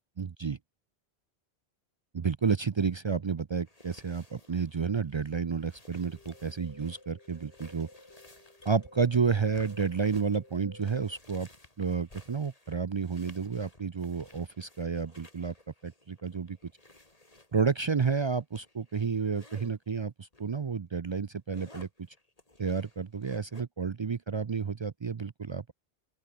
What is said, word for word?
जी। बिल्कुल अच्छी तरीके से आपने बताया कि कैसे आप अपने जो है ना डेडलाइन और एक्सपेरिमेंट को कैसे यूज़ करके बिल्कुल जो आपका जो है डेडलाइन वाला पॉइंट जो है उसको आप अ, कहते हैं ना वो ख़राब नहीं होने दोगे। आपकी जो ऑफ़िस का या बिल्कुल आपका फैक्ट्री का जो भी कुछ प्रोडक्शन है आप उसको कहीं अ, कहीं न कहीं आप उसको ना वो डेडलाइन से पहले-पहले कुछ तैयार कर दोगे। ऐसे में क्वालिटी भी ख़राब नहीं हो जाती है। बिल्कुल आप